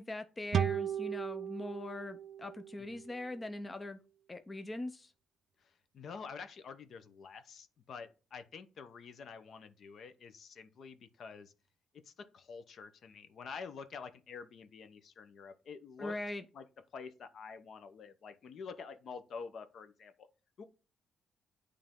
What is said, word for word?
that there's, you know, more opportunities there than in other regions? No, I would actually argue there's less, but I think the reason I want to do it is simply because it's the culture to me. When I look at like an Airbnb in Eastern Europe, it looks right. like the place that I want to live. Like when you look at like Moldova, for example, who